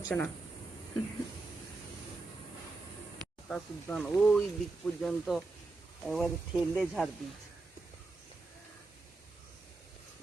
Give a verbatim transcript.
না। উদ্যান ওই দিক পর্যন্ত একবারে ঠেলে ঝাড় দিয়েছে।